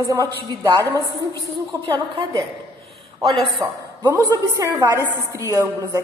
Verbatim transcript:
fazer uma atividade, mas vocês não precisam copiar no caderno. Olha só, vamos observar esses triângulos aqui.